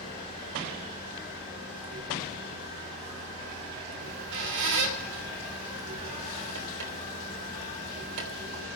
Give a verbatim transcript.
(no speech)